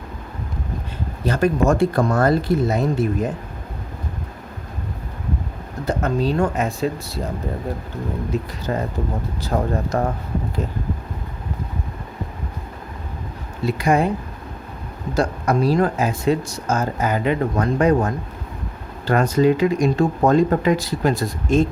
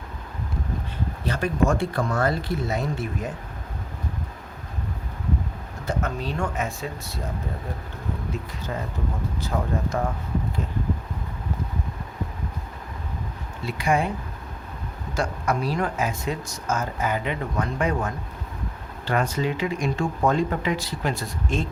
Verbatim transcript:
यहाँ पे एक बहुत ही कमाल की लाइन दी हुई है, द अमीनो एसिड्स। यहाँ पे अगर दिख रहा है तो बहुत अच्छा हो जाता। ओके, लिखा है the amino acids are added one by one, translated into polypeptide sequences. एक